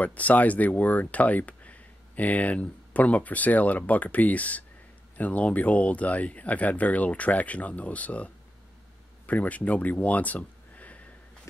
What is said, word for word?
what size they were and type, and put them up for sale at a buck a piece. And lo and behold, I, I've had very little traction on those. Uh, pretty much nobody wants them.